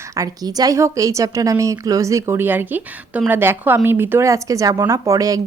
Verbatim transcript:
আর কি। যাই হোক এই চ্যাপ্টার আমি ক্লোজই করি আর কি। তোমরা দেখো আমি ভিতরে আজকে যাব না, পরে এক